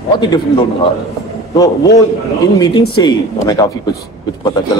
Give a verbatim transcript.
बहुत ही डिफरेंट दोनों। तो वो इन मीटिंग से ही हमें काफी कुछ कुछ पता चला।